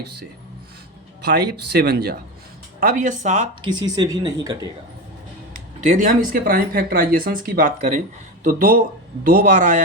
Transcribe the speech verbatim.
से five seven जा। अब ये सात किसी से भी नहीं कटेगा, तो यदि हम इसके प्राइम फैक्टराइजेशंस की बात करें तो दो दो बार आया